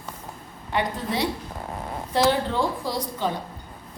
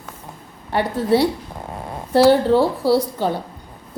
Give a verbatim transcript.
அடுத்தது third row first column.